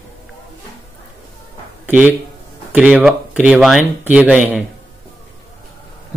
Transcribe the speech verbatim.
के क्रियान्वित किए गए हैं।